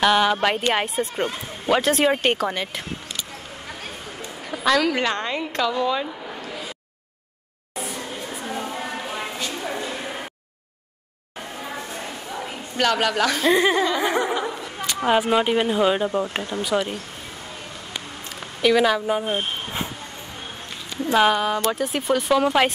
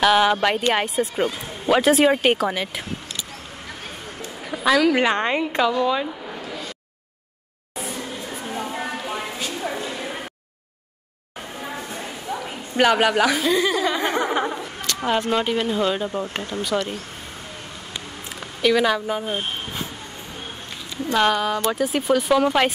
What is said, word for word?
uh, by the ISIS group. What is your take on it? I'm blank, come on. Blah blah blah. I have not even heard about it, I'm sorry. Even I have not heard. Uh, what is the full form of ISIS?